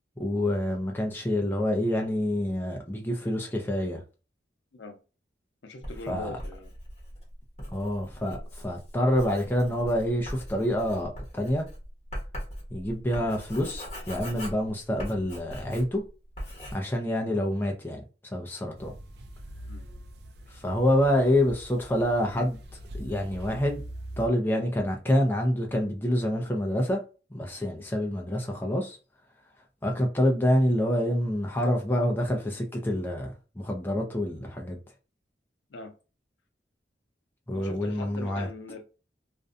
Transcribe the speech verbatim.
وما كانش اللي هو ايه يعني بيجيب فلوس كفاية. اه، انا شفت ف كل ده يعني. اه ف... فاضطر بعد كده ان هو بقى ايه يشوف طريقة تانية يجيب بيها فلوس يأمن بقى مستقبل عيلته، عشان يعني لو مات يعني بسبب السرطان. مم. فهو بقى ايه بالصدفة لقى حد، يعني واحد طالب يعني كان كان عنده كان بيديله زمان في المدرسة، بس يعني ساب المدرسة خلاص. وكان الطالب ده يعني اللي هو ايه انحرف بقى ودخل في سكة المخدرات والحاجات دي اه، و- انا شفت الحد اللي والممنوعات. كان